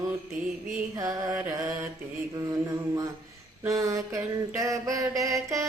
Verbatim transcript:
మూర్తి విహార తెగునుమ నా కంటబడక